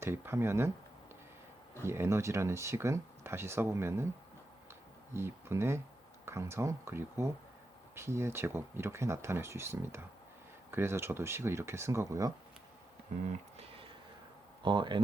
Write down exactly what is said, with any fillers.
대입하면은 이 에너지라는 식은 다시 써보면은 이 분의 강성 그리고 P의 제곱 이렇게 나타낼 수 있습니다. 그래서 저도 식을 이렇게 쓴 거고요. 음, 어,